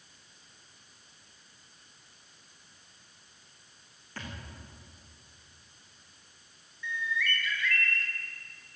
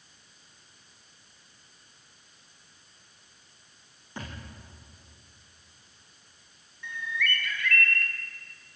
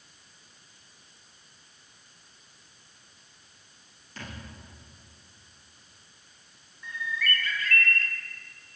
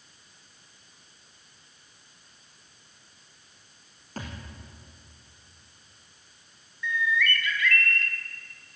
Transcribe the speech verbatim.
(no speech)